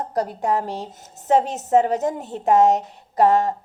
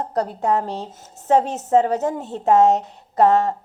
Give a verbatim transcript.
कविता में सभी सर्वजन हिताय का